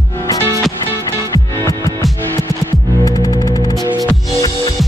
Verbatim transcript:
(no speech)